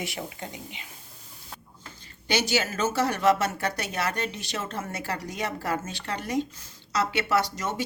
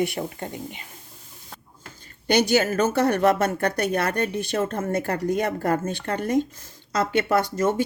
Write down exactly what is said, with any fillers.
Dish out करेंगे। लें जी, अंडों का हलवा बनकर तैयार है। डिश आउट हमने कर लिया, अब गार्निश कर लें। आपके पास जो भी